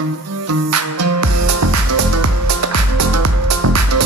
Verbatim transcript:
(no speech)